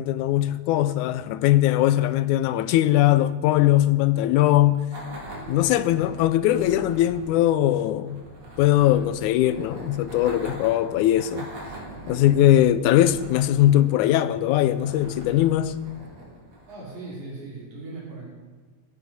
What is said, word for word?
no muchas cosas, de repente me voy solamente a una mochila, dos polos, un pantalón, no sé, pues, ¿no? Aunque creo que allá también puedo, puedo conseguir, ¿no? O sea, todo lo que es ropa y eso. Así que tal vez me haces un tour por allá cuando vaya, no sé, si te animas. Ah, sí, sí, sí. Si tú vienes por acá.